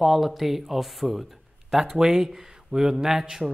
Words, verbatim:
quality of food. That way, we will naturally